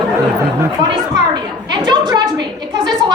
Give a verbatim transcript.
But he's partying. And don't judge me, because it's a lot.